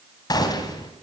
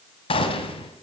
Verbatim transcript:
(no speech)